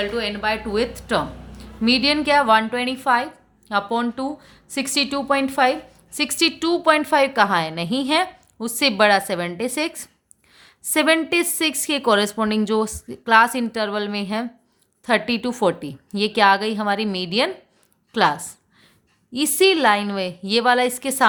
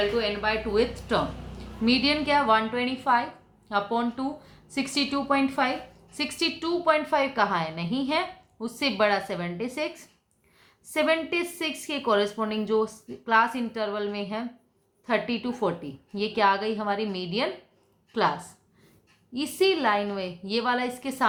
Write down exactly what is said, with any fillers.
to n by twoth term. Median क्या one twenty-five upon two, sixty-two point five. sixty-two point five कहाँ है? नहीं है, उससे बड़ा seventy-six. seventy-six के कॉरेस्पॉन्डिंग जो क्लास इंटरवल में है thirty to forty, ये क्या आ गई हमारी मीडियन क्लास. इसी लाइन में ये वाला इसके साथ